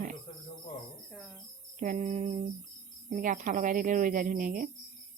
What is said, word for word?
কিমান এনেকৈ আঠা লগাই দিলে ৰৈ যায় ধুনীয়াকৈ।